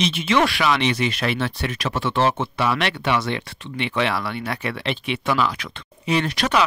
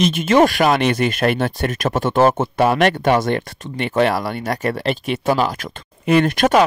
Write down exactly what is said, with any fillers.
Így gyors ránézése egy nagyszerű csapatot alkottál meg, de azért tudnék ajánlani neked egy-két tanácsot. Én csatár